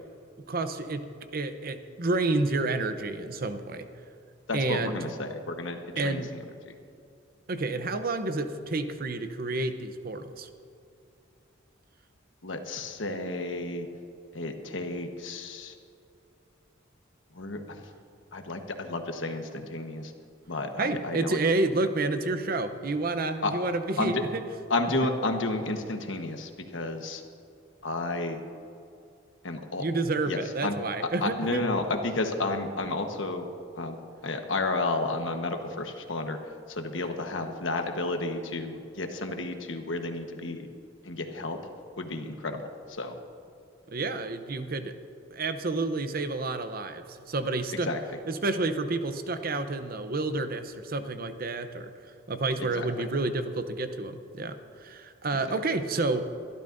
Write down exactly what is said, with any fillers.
it costs it, it it drains your energy at some point. That's and, what we're gonna say. We're gonna it drains the energy. Okay, and how long does it take for you to create these portals? Let's say it takes. We're. I'd like to. I'd love to say instantaneous, but hey, I, I it's hey, it, look, man, it's your show. You wanna, uh, you wanna be. I'm, do, I'm doing. I'm doing instantaneous because I am. All, you deserve yes, it. That's I'm, why. I, I, no, no, no, because I'm. I'm also um, I R L. I'm a medical first responder, so to be able to have that ability to get somebody to where they need to be and get help would be incredible. So. Yeah, you could. Absolutely save a lot of lives. Somebody stuck, exactly. especially for people stuck out in the wilderness or something like that, or a place where exactly. it would be really difficult to get to them. Yeah. Uh, okay, so